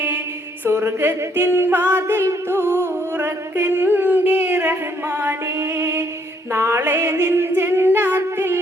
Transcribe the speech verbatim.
സ്വർഗത്തിൻ വാതിൽ തുറക്കൻ്റെ റഹ്മാനേ നാളെ നിൻ ജന്നാത്തിൽ